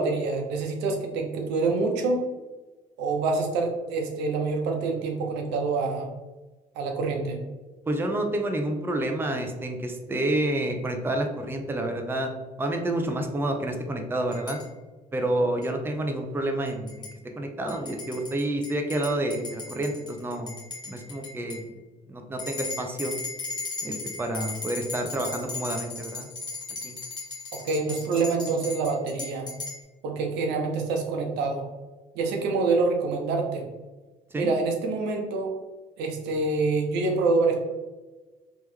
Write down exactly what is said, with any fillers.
batería? ¿Necesitas que te que te dure mucho o vas a estar, este, la mayor parte del tiempo conectado a a la corriente? Pues yo no tengo ningún problema, este, en que esté conectada a la corriente, la verdad. Obviamente es mucho más cómodo que no esté conectado, ¿verdad? Pero yo no tengo ningún problema en en que esté conectado. Yo yo estoy estoy aquí al lado de de la corriente, entonces no no es como que no no tenga espacio, este, para poder estar trabajando cómodamente, ¿verdad? Aquí. Okey, no es problema entonces la batería, porque generalmente estás conectado. Ya sé qué modelo recomendarte. Mira, Sí, en este momento, este, yo ya he probado varias